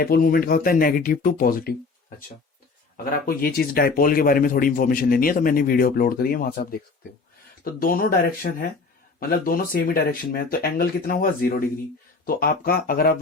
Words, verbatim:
Dipole movement का होता है नेगेटिव टू पॉजिटिव। अच्छा, अगर आपको ये चीज डाइपोल के बारे में थोड़ी इंफॉर्मेशन लेनी है तो मैंने वीडियो अपलोड करी है, वहां से आप देख सकते हो। तो दोनों डायरेक्शन है, मतलब दोनों सेम ही डायरेक्शन में है, तो एंगल कितना हुआ जीरो डिग्री। तो आपका अगर आप